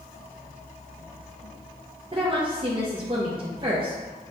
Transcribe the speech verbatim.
But I want to see Missus Wilmington first.